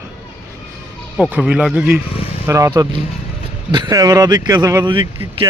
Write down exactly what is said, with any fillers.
ਭੁੱਖ ਵੀ ਲੱਗ ਗਈ। ਰਾਤ ਡਰਾਈਵਰਾਂ ਦੀ ਕਿਸਮਤ ਜੀ ਕਿਆ